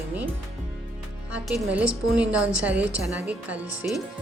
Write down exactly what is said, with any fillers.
ಹಾಕಿದ ಮೇಲೆ ಸ್ಪೂನಿಂದ ಒಂದು ಸಾರಿ ಚೆನ್ನಾಗಿ ಕಲಸಿ